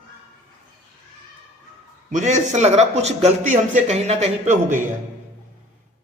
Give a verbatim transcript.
मुझे इससे लग रहा कुछ गलती हमसे कहीं ना कहीं पे हो गई है।